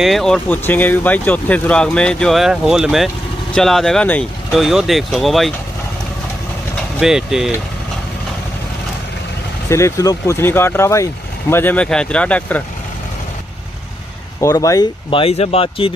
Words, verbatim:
और पूछेंगे भी भाई चौथे सुराग में जो है होल में चला देगा नहीं, तो यो देख सको भाई बेटे स्लिप स्लोप कुछ नहीं काट रहा भाई, मजे में खींच रहा ट्रैक्टर। और भाई भाई से बातचीत